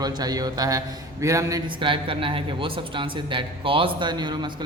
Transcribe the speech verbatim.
चाहिए होता है। फिर हमने डिस्क्राइब करना है कि वो substances that cause the neuromuscular